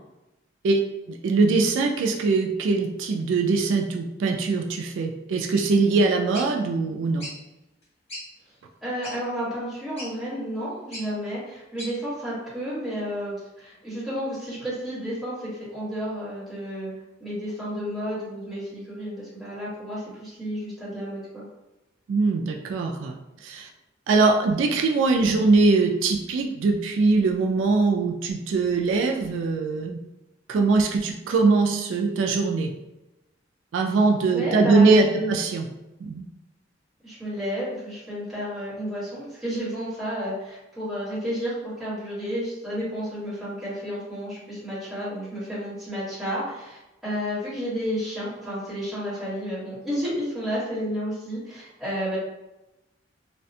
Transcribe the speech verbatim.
Et le dessin, qu'est-ce que quel type de dessin ou peinture tu fais? Est-ce que c'est lié à la mode ou ou non? Heu, alors la peinture, en vrai, non, jamais. Le dessin, ça peut, mais heu, justement, si je précise dessin, c'est que c'est en dehors, heu, de mes dessins de mode ou de mes figurines parce que, bah, là, pour moi, c'est plus lié juste à de la mode, quoi. Mmh, d'accord. Alors, décris-moi une journée, heu, typique depuis le moment où tu te lèves, heu, comment est-ce que tu commences, heu, ta journée? Avant de Ouais, t'adonner bah, à ta passion? Mmh. je me lève, je vais me faire, heu, une boisson parce que j'ai besoin de ça, heu, pour, heu, réfléchir, pour carburer. Ça dépend, soit je me fais un café, en ce moment, je suis plus matcha, donc je me fais mon petit matcha. Heu, vu que j'ai des chiens, enfin, c'est les chiens de la famille, mais bon, ils ils sont là, c'est les miens aussi, heu, bah